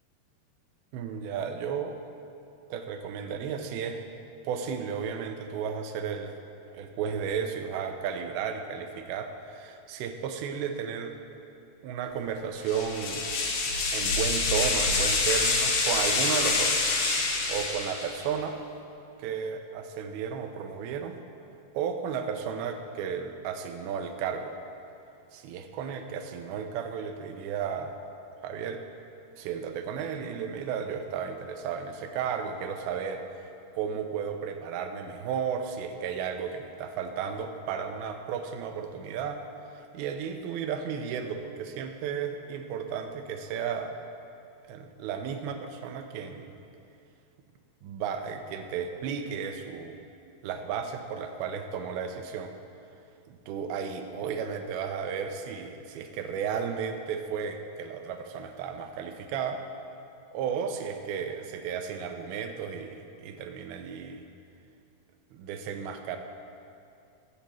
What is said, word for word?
Mm, Ya, yo te recomendaría, si es posible, obviamente tú vas a ser el, el juez de eso y vas a calibrar y calificar. Si es posible tener una conversación en buen tono, en buen término, con alguno de los dos, o con la persona que ascendieron o promovieron, o con la persona que asignó el cargo. Si es con el que asignó el cargo, yo te diría, Javier, siéntate con él y dile, mira, yo estaba interesado en ese cargo, quiero saber cómo puedo prepararme mejor, si es que hay algo que me está faltando para una próxima oportunidad. Y allí tú irás midiendo, porque siempre es importante que sea la misma persona quien, va, quien te explique su, las bases por las cuales tomó la decisión. Tú ahí obviamente vas a ver si, si es que realmente fue que la otra persona estaba más calificada o si es que se queda sin argumentos y, y termina allí desenmascarado.